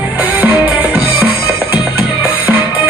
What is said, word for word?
(no speech)